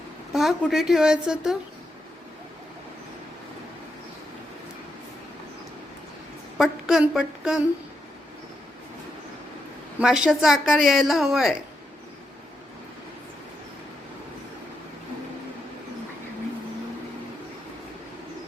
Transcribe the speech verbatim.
पहा कुठे ठेवायचं तर. पटकन पटकन माशाचा आकार यायला हवाय.